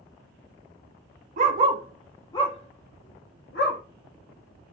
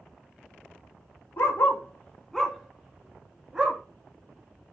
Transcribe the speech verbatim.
(no speech)